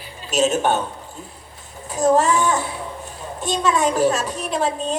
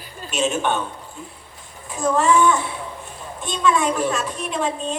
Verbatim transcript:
มีอะไรหรือเปล่าคือว่าพี่มาลัยมาหาพี่ในวันนี้